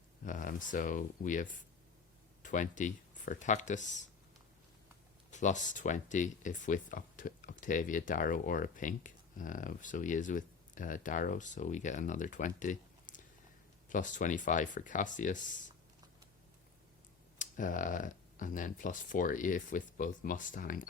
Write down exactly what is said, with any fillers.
Um, so we have twenty for Tactus, plus twenty if with Oct Octavia, Darrow, or a pink. Uh, so he is with uh, Darrow, so we get another twenty. Plus twenty-five for Cassius. Uh, and then plus forty if with both Mustang